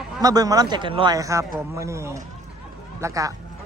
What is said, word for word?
มาเบิ่งมาล่ำใจเกินร้อยครับผมมื้อนี้แล้วก็